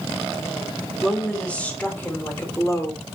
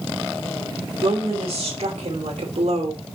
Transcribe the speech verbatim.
Loneliness struck him like a blow.